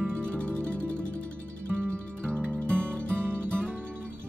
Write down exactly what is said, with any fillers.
(no speech)